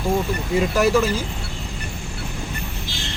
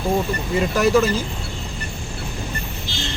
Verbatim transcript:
Thought ഇരുട്ടായി തുടങ്ങി.